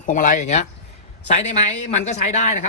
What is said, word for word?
พวงมาลัยอย่างเงี้ยใช้ได้ไหมมันก็ใช้ได้นะครับ